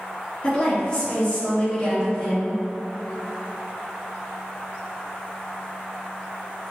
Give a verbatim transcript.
At length, space slowly began to thin.